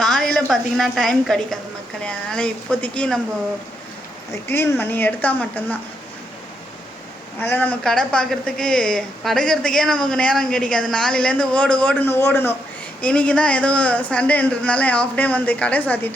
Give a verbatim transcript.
காலையில் பார்த்திங்கன்னா டைம் கிடைக்காது மக்களே, அதனால் இப்போதைக்கு நம்ம அதை க்ளீன் பண்ணி எடுத்தால் மட்டும்தான். அதில் நம்ம கடை பார்க்குறதுக்கு படுக்கிறதுக்கே நமக்கு நேரம் கிடைக்காது. நாளையிலேருந்து ஓடு ஓடுன்னு ஓடணும். இன்றைக்கி தான் ஏதோ சண்டேன்றதுனால ஆஃப் டே வந்து கடை சாத்திட்டு